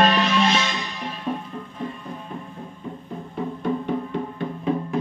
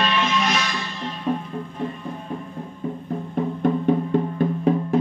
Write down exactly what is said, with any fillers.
(no speech)